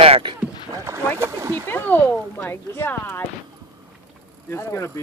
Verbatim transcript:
Back. Do I get to keep it? Oh my God. It's going to be